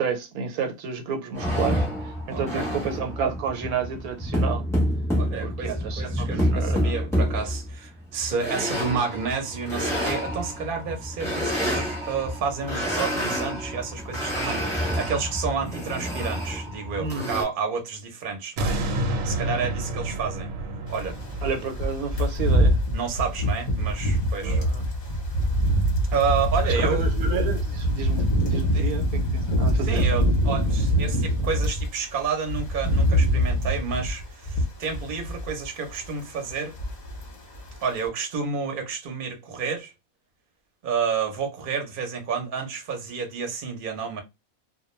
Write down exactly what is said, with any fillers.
stress em certos grupos musculares, então tive que compensar um bocado com o ginásio tradicional. É, coisas que eu nunca sabia, por acaso, se essa do magnésio, não sei o quê, então se calhar deve ser isso que uh, fazem os fertilizantes e essas coisas também. Aqueles que são antitranspirantes, digo eu, porque há, há outros diferentes, não é? Se calhar é disso que eles fazem. Olha, Olha, por acaso não faço ideia. Não sabes, não é? Mas, pois... Uh, olha, eu... Diz-me, diz-me, diz Sim, eu, olha, esse tipo de coisas tipo escalada nunca, nunca experimentei, mas tempo livre, coisas que eu costumo fazer... Olha, eu costumo, eu costumo ir correr, uh, vou correr de vez em quando, antes fazia dia sim, dia não, mas